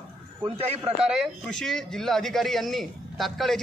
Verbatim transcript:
कोणत्याही प्रकारे कृषी जिल्हा अधिकारी यांनी तात्काळ